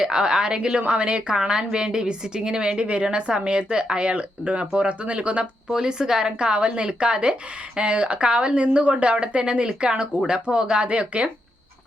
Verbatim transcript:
ആരെങ്കിലും അവനെ കാണാൻ വേണ്ടി വിസിറ്റിങ്ങിന് വേണ്ടി വരുന്ന സമയത്ത് അയാൾ പുറത്ത് നിൽക്കുന്ന പോലീസുകാരൻ കാവൽ നിൽക്കാതെ കാവൽ നിന്നുകൊണ്ട് അവിടെ തന്നെ നിൽക്കുകയാണ്, കൂടെ പോകാതെയൊക്കെ.